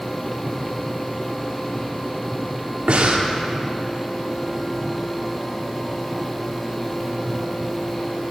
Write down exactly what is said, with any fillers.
(no speech)